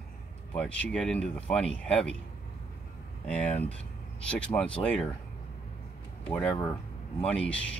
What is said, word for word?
but she got into the funny heavy, and six months later, whatever money she